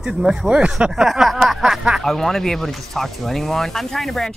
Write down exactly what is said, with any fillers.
Did much worse. I want to be able to just talk to anyone. I'm trying to branch